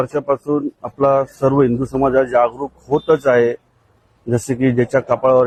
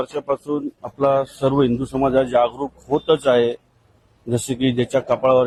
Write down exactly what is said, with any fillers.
वर्षापासून आपला सर्व हिंदू समाज जागरूक होतच आहे. जसे की ज्याच्या कपाळावर